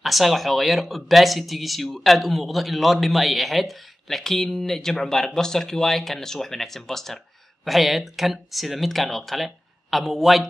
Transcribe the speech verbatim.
asaga xoog yar opacity-giisi uu aad u muuqdo in loo dhimo ay ahayd laakiin Jamcu Mubaarak posterkii waay kan subax wanaagsan poster waxay ahayd kan sida midkan oo kale ama white